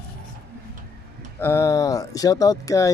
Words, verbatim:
Uh, shout out kay